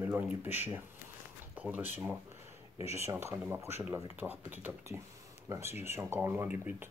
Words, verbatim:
Mes loin du péché progressivement et je suis en train de m'approcher de la victoire petit à petit, même si je suis encore loin du but.